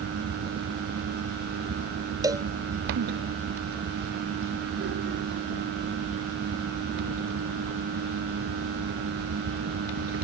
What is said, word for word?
(no speech)